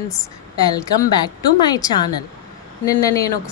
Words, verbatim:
Friends, welcome back to my channel. నిన్న నేను ఒక